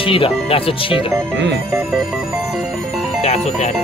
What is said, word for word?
Cheetah. That's a cheetah. Mm. That's what that is.